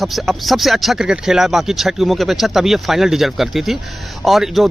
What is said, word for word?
सबसे अब सबसे अच्छा क्रिकेट खेला है बाकी छह टीमों की अपेक्षा, तभी ये फाइनल डिजर्व करती थी। और जो